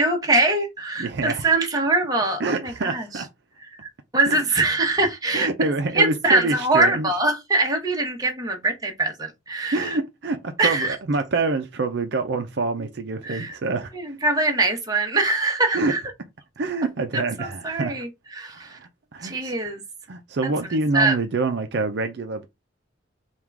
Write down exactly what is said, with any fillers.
You okay? Yeah. That sounds horrible. Oh my gosh. Was it? it, it was sounds horrible. I hope you didn't give him a birthday present. I probably, my parents probably got one for me to give him. So yeah, probably a nice one. I don't I'm so know. sorry. Jeez. So That's what do you normally do on like a regular